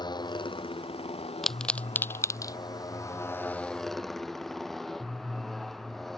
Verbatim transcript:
(no speech)